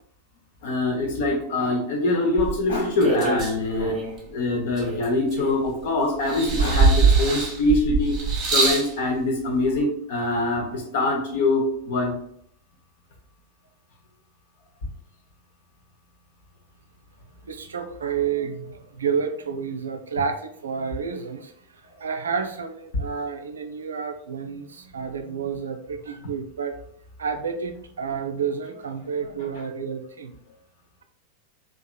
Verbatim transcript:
Uh, it's like uh, you, you absolutely should, and uh, uh, the Galito, of course, every city has its own specialty province, and this amazing uh, pistachio one. Bistro Gelato is a classic for reasons. I had some uh, in a New York once uh, that was uh, pretty good, but I bet it uh, doesn't compare to a real thing.